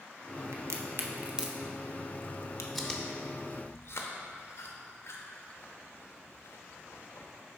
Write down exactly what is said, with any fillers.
(no speech)